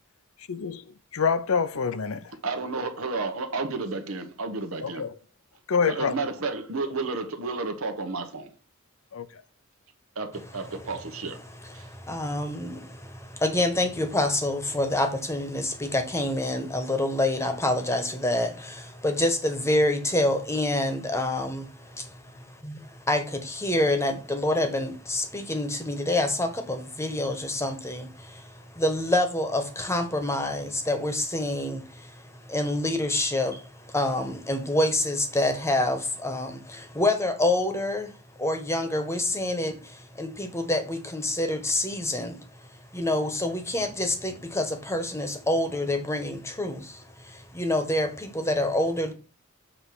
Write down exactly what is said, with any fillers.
She just dropped out for a minute. I don't know her. Uh, I'll get her back in. I'll get her back okay. in. Go ahead. As a matter of fact, we'll, we'll, let her we'll let her talk on my phone. Okay. After after Apostle share. Um. Again, thank you, Apostle, for the opportunity to speak. I came in a little late. I apologize for that. But just the very tail end, um, I could hear, and I, the Lord had been speaking to me today. I saw a couple of videos or something. The level of compromise that we're seeing in leadership um, and voices that have, um, whether older or younger, we're seeing it in people that we considered seasoned. You know, so we can't just think because a person is older, they're bringing truth. You know, there are people that are older